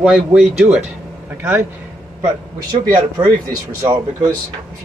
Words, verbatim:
way we do it, okay? But we should be able to prove this result, because if